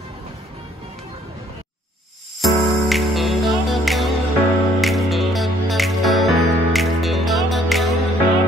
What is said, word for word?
(no speech)